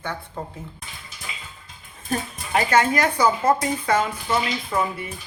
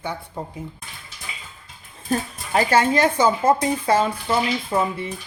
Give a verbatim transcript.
starts popping. I can hear some popping sounds coming from the